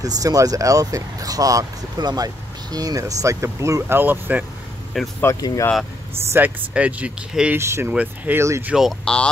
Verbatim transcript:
It symbolizes elephant cock to put on my penis, like the blue elephant in fucking uh, Sex Education with Haley Joel Osment.